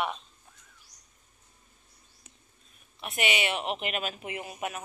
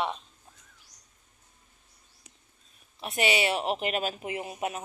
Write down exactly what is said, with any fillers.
Kasi okay naman po yung panahon